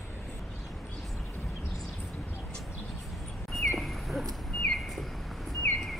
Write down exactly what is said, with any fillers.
(no speech)